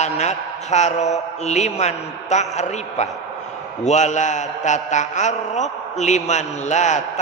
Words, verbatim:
anak kharo liman ta'rifa wala tata'arraf liman la